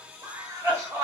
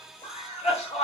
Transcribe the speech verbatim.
(no speech)